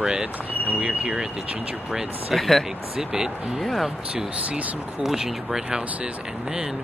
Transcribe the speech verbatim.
And we are here at the Gingerbread City exhibit yeah. to see some cool gingerbread houses, and then